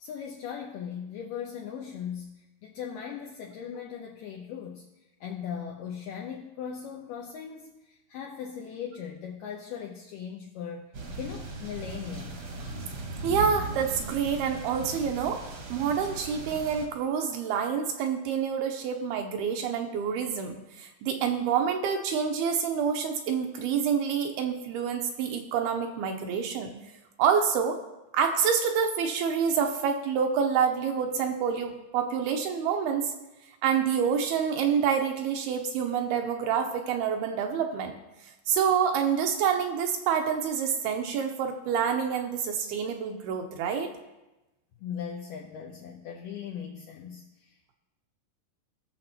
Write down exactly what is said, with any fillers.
So, historically, rivers and oceans determine the settlement and the trade routes, and the oceanic crosso- crossings have facilitated the cultural exchange for you know millennia. Yeah, that's great. And also, you know, modern shipping and cruise lines continue to shape migration and tourism. The environmental changes in oceans increasingly influence the economic migration. Also, access to the fisheries affect local livelihoods and pollu- population movements, and the ocean indirectly shapes human demographic and urban development. So, understanding these patterns is essential for planning and the sustainable growth, right? Well said, well said. That really makes sense.